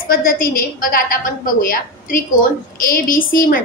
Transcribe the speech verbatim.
पद्धतीने बघा आता आपण बघूया त्रिकोण ए बी सी मध्ये